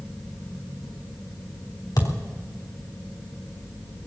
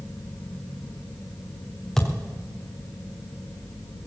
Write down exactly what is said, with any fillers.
(no speech)